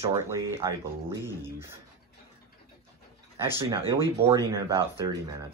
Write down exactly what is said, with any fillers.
shortly, I believe. Actually, no, it'll be boarding in about thirty minutes.